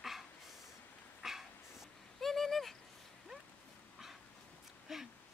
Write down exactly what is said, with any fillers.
นี่นี่นี่